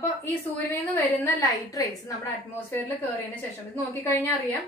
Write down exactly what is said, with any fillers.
അപ്പൊ ഈ സൂര്യനിൽ നിന്ന് വരുന്ന ലൈറ്റ് റേസ് നമ്മുടെ അറ്റ്മോസ്ഫിയറിൽ കയറിയതിനു ശേഷം ഇത് നോക്കിക്കഴിഞ്ഞാൽ അറിയാം